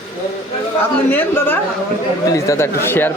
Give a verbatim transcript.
আপনি নেন দাদা, প্লিজ দাদা একটু শেয়ার